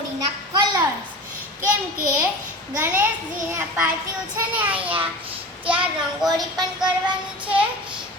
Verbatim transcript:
હોળીના કલર્સ, કેમ કે ગણેશજીના પાર્ટીઓ છે ને અહીંયા, ત્યાં રંગોળી પણ કરવાની છે